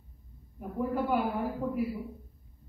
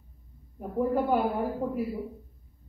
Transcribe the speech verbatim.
La puerta para, dale un poquito.